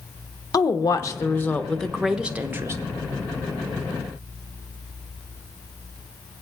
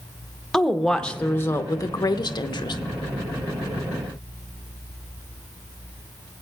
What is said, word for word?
I will watch the result with the greatest interest.